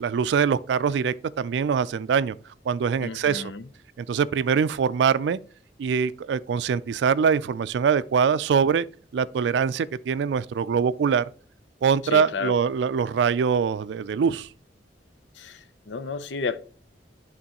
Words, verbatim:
Las luces de los carros directas también nos hacen daño cuando es en exceso. Ujú. Entonces, primero informarme y eh, concientizar la información adecuada sobre la tolerancia que tiene nuestro globo ocular Sí, contra claro. lo- la- los rayos de de luz. No, no, sí, de